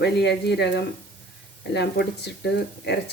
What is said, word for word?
വലിയ ജീരകം എല്ലാം പൊടിച്ചിട്ട് ഇറച്ചി